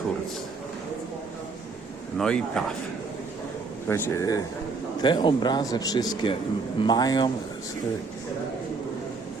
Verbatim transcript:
Kurz. No i P A W. Słuchajcie, te obrazy wszystkie mają